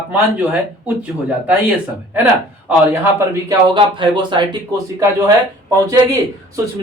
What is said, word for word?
तापमान जो है उच्च हो जाता है, ये सब है ना। और यहाँ पर भी क्या होगा, फैगोसाइटिक कोशिका जो है पहुंचेगी सूक्ष्म